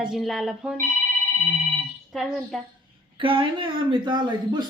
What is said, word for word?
आजींला आला फोन. काय म्हणता? काय नाही, आम्ही तर आलाय की बस